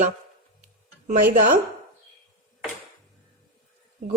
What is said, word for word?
மைதா,